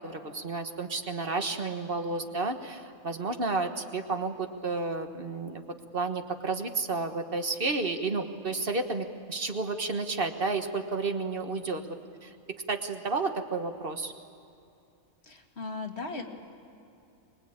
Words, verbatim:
которые вот занимаются в том числе наращиванием волос, да, возможно, тебе помогут, э, м, вот в плане, как развиться в этой сфере, и, ну, то есть советами, с чего вообще начать, да, и сколько времени уйдет. Вот ты, кстати, задавала такой вопрос? А, да, я